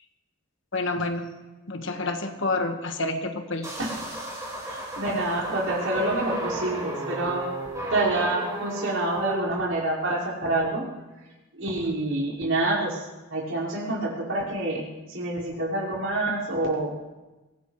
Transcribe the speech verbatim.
Bueno, bueno, muchas gracias por hacer este papel. De nada, traté de hacerlo lo mejor posible. Espero te haya funcionado de alguna manera para sacar algo. Y, y nada, pues ahí quedamos en contacto para que si necesitas algo más o